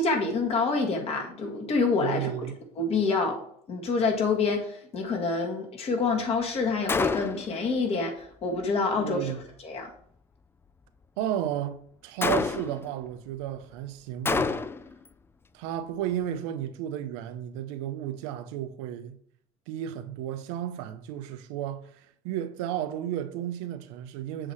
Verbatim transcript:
价比更高一点吧。就对于我来说，我觉得不必要。你住在周边，你可能去逛超市，它也会更便宜一点。我不知道澳洲是不是这样。哦，超市的话，我觉得还行。它不会因为说你住得远，你的这个物价就会低很多。相反，就是说越在澳洲越中心的城市，因为它